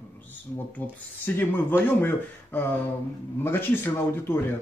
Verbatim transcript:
Вот, вот сидим мы вдвоем, и э, многочисленная аудитория